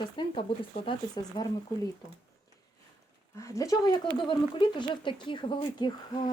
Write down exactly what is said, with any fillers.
частинка буде складатися з вермикуліту. Для чого я кладу вермикуліт уже в таких великих